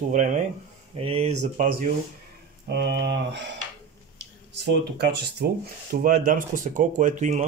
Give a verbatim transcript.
време е запазил а, своето качество. Това е дамско сако, което има